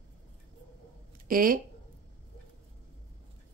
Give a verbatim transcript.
e